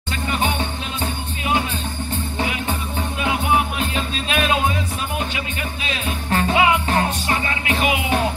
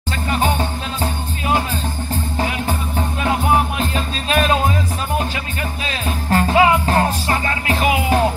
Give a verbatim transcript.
el cajón de las ilusiones, el club de la fama y el dinero en esta noche, mi gente. ¡Vamos a ver, mijo!